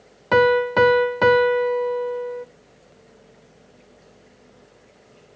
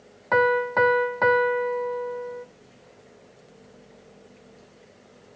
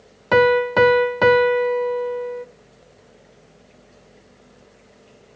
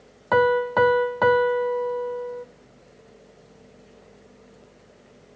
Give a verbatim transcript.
(no speech)